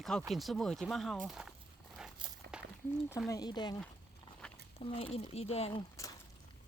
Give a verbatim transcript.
เขากินซุมื้อจิมาเฮาทำไมอีแดงทำไมอีอีแดง